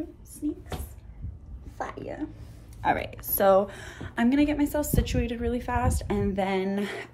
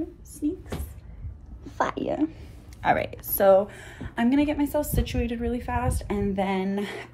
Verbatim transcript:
sneaks. Fire. All right, so I'm gonna get myself situated really fast, and then